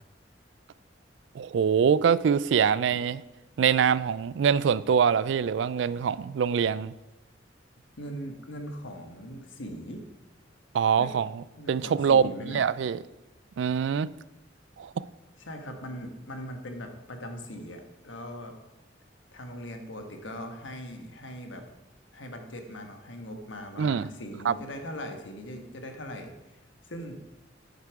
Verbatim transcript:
โอ้โหก็คือเสียในในนามของเงินส่วนตัวเหรอพี่หรือว่าเงินของโรงเรียนเงินเงินของสีอ๋อไม่ของเป็นเงินของชมรมสีเป็นเนี่ยเหรอพี่อืมใช่ครับมันมันมันเป็นแบบประจำสีอ่ะแล้วทางโรงเรียนปกติก็ให้ให้แบบให้บัดเจ็ตมาเนาะให้งบมาว่าอืมสีครับนี้จะได้เท่าไหร่สีนี้จะจะได้เท่าไหร่ซึ่ง